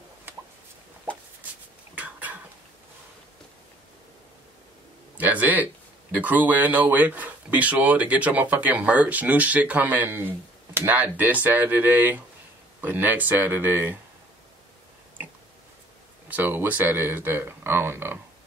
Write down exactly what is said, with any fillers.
That's it. The crew wear no way. Be sure to get your motherfucking merch. New shit coming not this Saturday, but next Saturday. So what Saturday is that? I don't know.